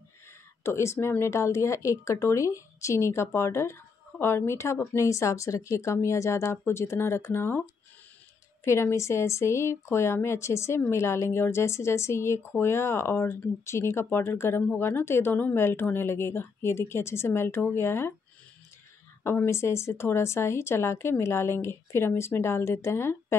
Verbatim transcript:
तो इसमें हमने डाल दिया है एक कटोरी चीनी का पाउडर। और मीठा आप अपने हिसाब से रखिए, कम या ज़्यादा आपको जितना रखना हो। फिर हम इसे ऐसे ही खोया में अच्छे से मिला लेंगे। और जैसे जैसे ये खोया और चीनी का पाउडर गर्म होगा ना, तो ये दोनों मेल्ट होने लगेगा। ये देखिए अच्छे से मेल्ट हो गया है। अब हम इसे ऐसे थोड़ा सा ही चला के मिला लेंगे। फिर हम इसमें डाल देते हैं